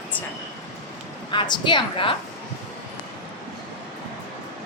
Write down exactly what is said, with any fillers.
আচ্ছা, আজকে আমরা